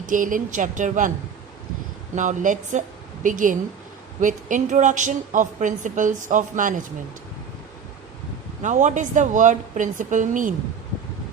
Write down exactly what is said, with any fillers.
detail in chapter one. Now let's begin with introduction of principles of management. Now what does the word principle mean?